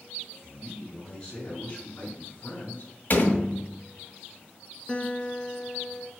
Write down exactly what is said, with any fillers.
You know, they said, I wish we might be friends.